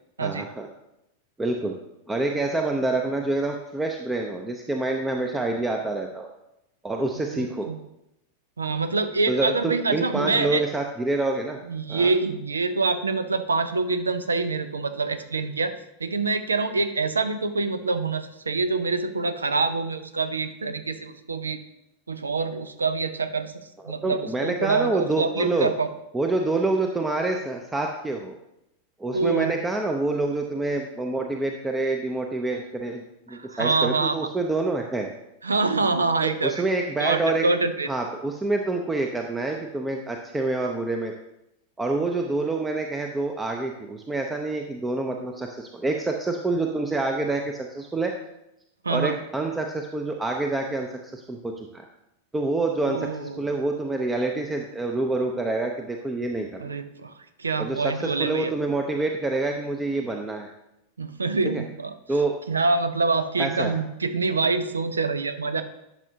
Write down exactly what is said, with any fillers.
हाँ हाँ हाँ, बिल्कुल। और एक ऐसा बंदा रखना जो एकदम फ्रेश ब्रेन हो, जिसके माइंड में हमेशा आइडिया आता रहता हो, और उससे सीखो। हाँ मतलब तो एक जब अगर तुम मैं इन अच्छा पांच मैं लोगों के साथ घिरे रहोगे ना। हाँ। ये ये तो आपने मतलब पांच लोग एकदम सही मेरे को मतलब एक्सप्लेन किया। लेकिन मैं कह रहा हूँ एक ऐसा भी तो कोई मतलब होना चाहिए जो मेरे से थोड़ा खराब हो, मैं उसका भी एक तरीके से उसको भी कुछ और उसका भी अच्छा कर सक तो मतलब उसको मैंने कहा थोड़ा ना, वो दो दो अपलिफ्ट कर लोग, पाऊँ। वो जो दो लोग जो तुम्हारे सा- साथ के हो, उसमें मैंने ओ। कहा ना, वो लोग जो तुम्हें मोटिवेट करे, डिमोटिवेट करे, क्रिटिसाइज हाँ करे, हाँ तो हाँ उसमें दोनों है। हाँ हाँ हाँ हाँ, तो एकदम उसमें एक बैड गॉट और इट एक, गॉट इट। हाँ, तो उसमें तुमको ये करना है कि तुम्हें अच्छे में और बुरे में। और वो जो दो लोग मैंने कहे, दो आगे की, उसमें ऐसा नहीं है कि दोनों मतलब सक्सेसफुल, एक सक्सेसफुल जो तुमसे आगे रह के सक्सेसफुल है, हाँ और हाँ। एक अनसक्सेसफुल जो आगे जाके अनसक्सेसफुल हो चुका है। तो वो जो अनसक्सेसफुल है, ओ। वो तुम्हें रियलिटी से रूबरू कराएगा कि देखो ये नहीं करना। अरे वाह क्या और जो पॉइंट बोले सक्सेसफुल है, वो भैया। तुम्हें मोटिवेट करेगा कि मुझे ये बनना है। अरे ठीक है। वाह। तो क्या मतलब आपकी ऐसा एकदम है। कितनी वाइड सोच है भैया, मजा।